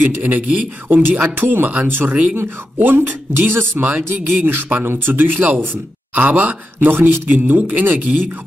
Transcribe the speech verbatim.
Energie, um die Atome anzuregen und dieses Mal die Gegenspannung zu durchlaufen. Aber noch nicht genug Energie,